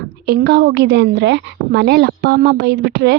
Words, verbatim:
ಹೆಂಗ ಹೋಗಿದೆ ಅಂದರೆ ಮನೇಲಿ ಅಪ್ಪ ಅಮ್ಮ ಬೈದ್ಬಿಟ್ರೆ